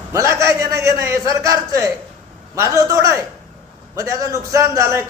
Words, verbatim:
मला काय देणं घेणं हे सरकारचं आहे, माझं थोडं आहे. मग त्याचं नुकसान झालंय